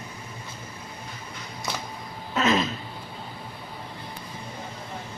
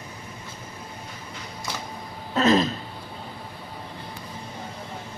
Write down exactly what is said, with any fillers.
(no speech)